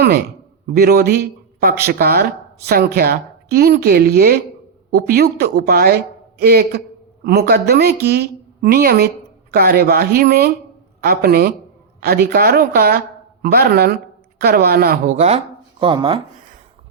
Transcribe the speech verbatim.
में विरोधी पक्षकार संख्या तीन के लिए उपयुक्त उपाय एक मुकदमे की नियमित कार्यवाही में अपने अधिकारों का वर्णन करवाना होगा, कॉमा